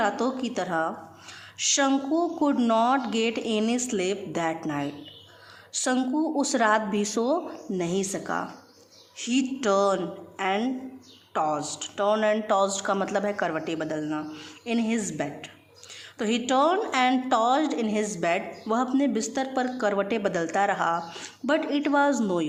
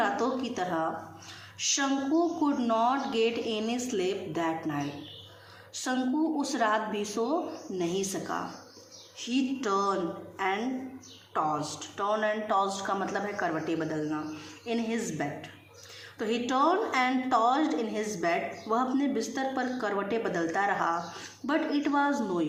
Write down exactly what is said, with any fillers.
रातों की तरह शंकु could not get any sleep that night. शंकु उस रात भी सो नहीं सका. He turned and tossed. Turn and tossed का मतलब है करवटें बदलना. In his bed. तो he turned and tossed in his bed. वह अपने बिस्तर पर करवटें बदलता रहा. But it was no